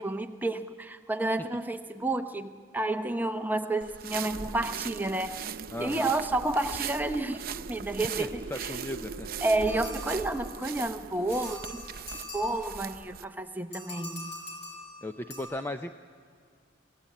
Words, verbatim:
Eu me perco. Quando eu entro no Facebook, aí tem umas coisas que minha mãe compartilha, né? Ah. E ela só compartilha comida, receita. comida, né? É, e eu fico olhando, eu fico olhando bolo, bolo maneiro pra fazer também. Eu tenho que botar mais em